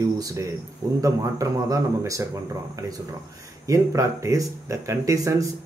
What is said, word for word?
used உந்த மாற்றமா தான் நம்ம மெஷர் பண்றோம் அப்படி சொல்றோம். In practice, the conditions